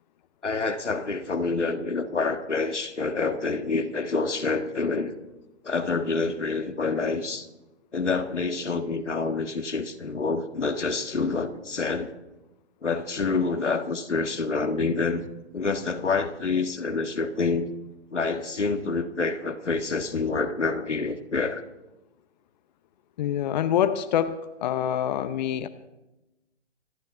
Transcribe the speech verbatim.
I had something familiar in a park bench, but after it a close friend feeling. Other village really my lives. And that place showed me how relationships evolve, not just through what said, but through the atmosphere surrounding them. Because the quiet trees and the shifting light seem to reflect the places we were not even there. Yeah, and what struck uh, me